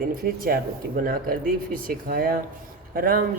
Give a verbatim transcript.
दिन फिर चार रोटी बना कर दी, फिर सिखाया। राम